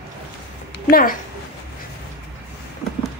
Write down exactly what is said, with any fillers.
Nah,